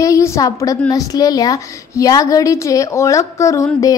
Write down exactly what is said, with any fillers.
कुठेही सापडत नसलेल्या या गडीची ओळख करून दे